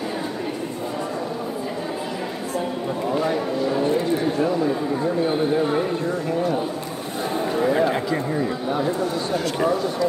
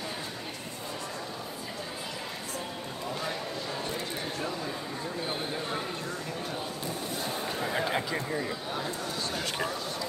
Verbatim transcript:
All right, ladies and gentlemen, if you can hear me over there, raise your hand. Yeah. I, I can't hear you. Now here comes the second part of this whole